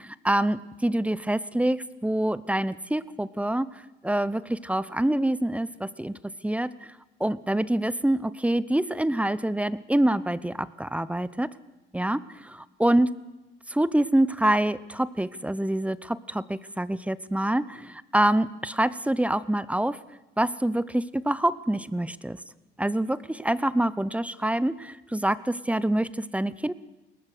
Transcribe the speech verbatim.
ähm, die du dir festlegst, wo deine Zielgruppe, äh, wirklich drauf angewiesen ist, was die interessiert, um damit die wissen: „Okay, diese Inhalte werden immer bei dir abgearbeitet“, ja? Und zu diesen drei Topics, also diese Top-Topics, sage ich jetzt mal, ähm, schreibst du dir auch mal auf, was du wirklich überhaupt nicht möchtest. Also, wirklich einfach mal runterschreiben. Du sagtest ja, du möchtest deine Kin